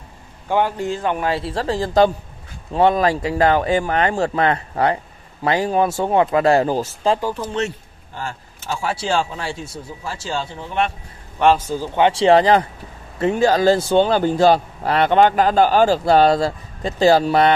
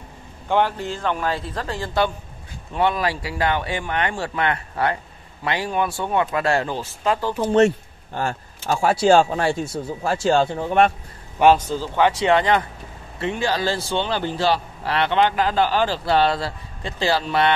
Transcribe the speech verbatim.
Các bác đi dòng này thì rất là yên tâm. Ngon lành, cành đào êm ái mượt mà. Đấy, máy ngon, số ngọt và để nổ start top thông minh. à, à, Khóa chìa, con này thì sử dụng khóa chìa, xin lỗi các bác. Vâng, sử dụng khóa chìa nhá. Kính điện lên xuống là bình thường. à, Các bác đã đỡ được uh, cái tiền mà